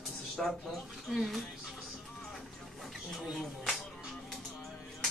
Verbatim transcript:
Das ist Stadt, ne? Mhm.